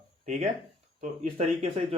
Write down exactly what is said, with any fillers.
ठीक है। तो इस तरीके से जो